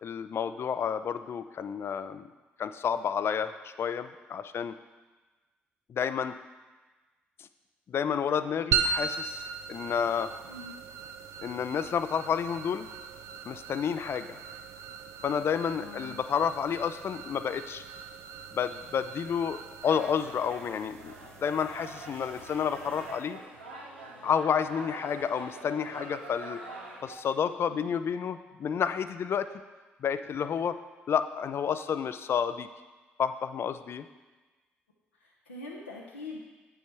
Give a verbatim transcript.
الموضوع برضه كان كان صعب عليّا شوية، عشان دايمًا دايمًا ورا دماغي حاسس إن إن الناس اللي أنا باتعرّف عليهم دول مستنيين حاجة، فأنا دايمًا اللي باتعرّف عليه أصلًا ما بقيتش باد بادّي له ع عُذر أو يعني دايمًا حاسس إن الإنسان اللي أنا باتعرّف عليه هو عايز منّي حاجة أو مستني حاجة، فال فالصداقة بيني وبينه من ناحيتي دلوقتي بقت اللي هو لأ، إن هو أصلًا مش صديقي، فا فاهمة قصدي إيه؟ فهمت أكيد.